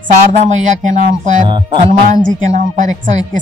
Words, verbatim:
शारदा मैया के नाम पर, हनुमान जी के नाम पर एक सौ इक्कीस